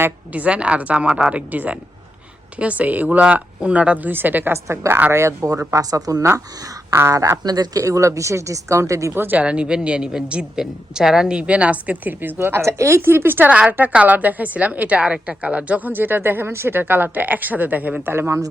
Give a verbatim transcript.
এক ডিজাইন আর জামাটা আরেক ডিজাইন, ঠিক আছে। এগুলা উন্নাটা দুই সাইডে কাজ থাকবে, আড়াই হাত বহরের পাঁচ হাত উন্না। আর আপনাদেরকে এগুলা বিশেষ ডিসকাউন্টে দিব, যারা নিবেন নিয়ে নিবেন, জিতবেন যারা নিবেন আজকের থ্রি পিসগুলো। আচ্ছা, এই থ্রি পিসটার আরেকটা কালার দেখাইছিলাম, এটা আরেকটা কালার। যখন যেটা দেখাবেন সেটার কালারটা একসাথে দেখাবেন, তাহলে মানুষ